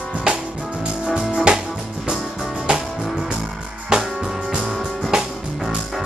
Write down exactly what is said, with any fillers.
(no speech)